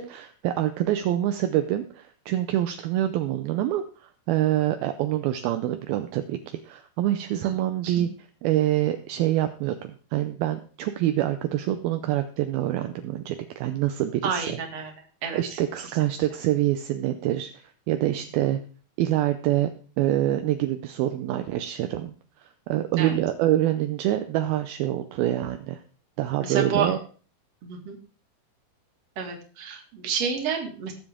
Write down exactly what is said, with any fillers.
ve arkadaş olma sebebim çünkü hoşlanıyordum ondan ama, eee, onun da hoşlandığını biliyorum tabii ki ama hiçbir zaman bir, eee, şey yapmıyordum. Hani, ben çok iyi bir arkadaş olup onun karakterini öğrendim öncelikle. Hani, nasıl birisi? Aynen öyle. Evet, İşte, kıskançlık kesinlikle. seviyesi nedir ya da, işte, ileride, eee, ne gibi bir sorunlar yaşarım? Eee, öyle Evet. öğrenince daha şey oldu yani, daha Mesela bu böyle Hı hı. Evet. Bir şeyler mes